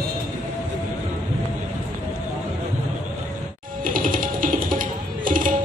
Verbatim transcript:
(no speech)